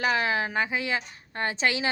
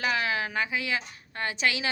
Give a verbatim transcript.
நகையை செயினை